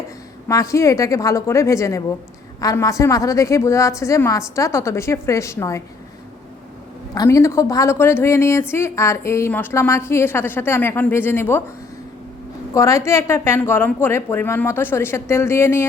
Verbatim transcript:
মাখিয়ে এটাকে ভালো করে ভেজে নেব। আর মাছের মাথাটা দেখেই বোঝা যাচ্ছে যে মাছটা তত বেশি ফ্রেশ নয়। আমি কিন্তু খুব ভালো করে ধুয়ে নিয়েছি। আর এই মশলা মাখিয়ে সাথে সাথে আমি এখন ভেজে নেব। কড়াইতে একটা প্যান গরম করে পরিমাণ মতো সরিষার তেল দিয়ে নিয়ে